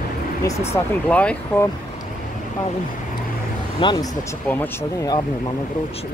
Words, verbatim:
Nisam s takvim blajho, ali nadam se da će pomoći, ali nije abnormalno vruće.